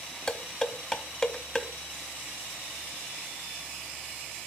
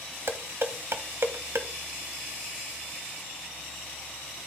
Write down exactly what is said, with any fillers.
(no speech)